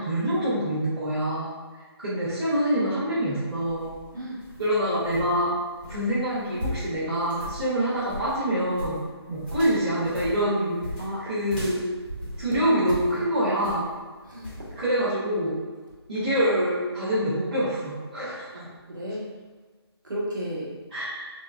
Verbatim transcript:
물병 정도 있는 거야. 근데 수영 선생님은 한 명이었어. 그러다가 내가 든 생각이 '혹시 내가 수영을 하다가 빠지면 못 구해주지 않을까?' 이런 그 두려움이 너무 큰 거야. 그래 가지고 이 개월 다녔는데 못 배웠어. 네? 그렇게